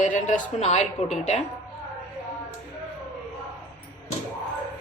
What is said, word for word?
ரெண்டரை spoon oil போட்டுக்கிட்டேன்.